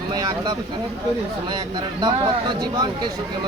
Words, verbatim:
সময় একদম সময় একদম জীবনকে সুখে